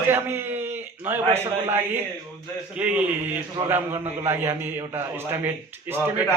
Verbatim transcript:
हामी नयाँ वर्षको लागि केही प्रोग्राम गर्नको लागि हामी एउटा एस्टिमेट एस्टिमेट